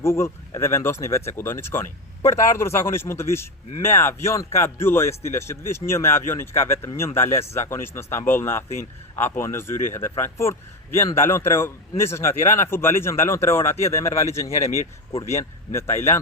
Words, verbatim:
Google edhe vendosni vetë se ku doni të shkoni. Për të ardhur zakonisht mund të vish me avion, ka dy lloje stilesh që të vish, një me avionin që ka vetëm një ndalesë zakonisht në Stamboll, në Athinë apo në Zyrih edhe Frankfurt. Vjen ndalon tre nisesh nga Tirana, fut valizën, ndalon tre orë atje dhe merr valizën një herë mirë kur vjen në Tajland.